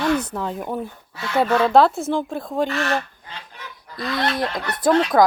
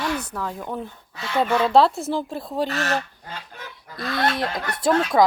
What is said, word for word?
Я не знаю, он таке бородате знов прихворіло. І в цьому красі.